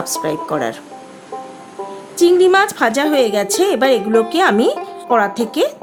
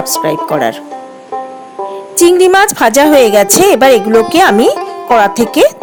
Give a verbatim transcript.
Subscribe করার। চিংড়ি মাছ ভাজা হয়ে গেছে, এবার এগুলোকে আমি কড়া থেকে